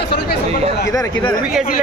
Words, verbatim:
किधर है किधर है कैसी